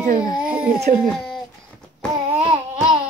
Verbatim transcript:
thương à, dễ thương à.